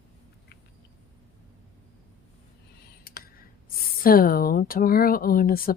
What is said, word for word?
So tomorrow Owen is